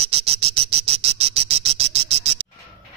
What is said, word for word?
(no speech)